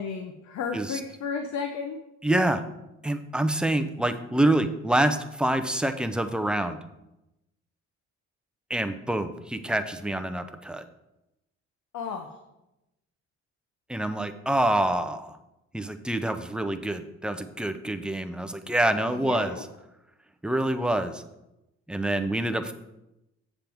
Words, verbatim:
Being is perfect for a second? yeah, and I'm saying, like, literally last five seconds of the round, and boom, he catches me on an uppercut. Oh. And I'm like, "Ah." He's like, "Dude, that was really good. That was a good, good game." And I was like, "Yeah, no, it was. It really was." And then we ended up